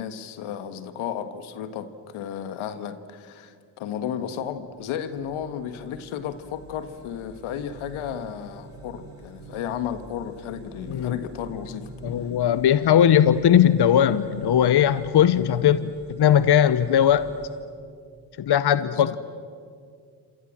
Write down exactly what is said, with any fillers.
ناس، أصدقائك، أسرتك، أهلك. فالموضوع بيبقى صعب، زائد إن هو ما بيخليكش تقدر تفكر في, في أي حاجة حر، يعني في أي عمل حر خارج ال- خارج إطار الوظيفة. هو بيحاول يحطني في الدوام، اللي هو ايه، هتخش مش هتطلع، مش هتلاقي مكان، مش هتلاقي وقت، مش هتلاقي حد تفكر.